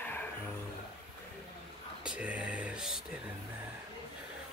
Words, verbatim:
testing in there.